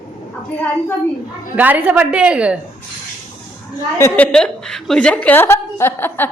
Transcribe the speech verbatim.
गाडीचा बर्थडे आहे ग पूजा का